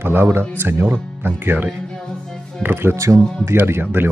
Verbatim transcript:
Palabra, Señor, tanquearé. Reflexión diaria de